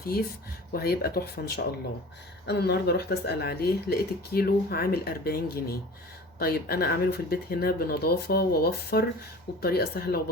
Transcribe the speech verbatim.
خفيف وهيبقى تحفه ان شاء الله. انا النهارده رحت اسال عليه لقيت الكيلو عامل أربعين جنيه. طيب انا اعمله في البيت هنا بنظافه واوفر وبطريقه سهله